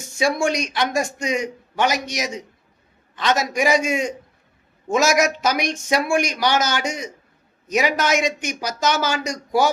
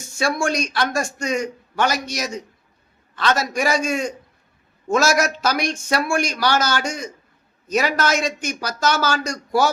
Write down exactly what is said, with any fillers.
செம்மொழி அந்தஸ்து வழங்கியது. அதன் பிறகு உலக தமிழ் செம்மொழி மாநாடு இரண்டாயிரத்தி பத்தாம் ஆண்டு கோ